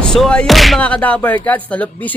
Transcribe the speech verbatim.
So ayun mga ka-Dabber Cats, talop busy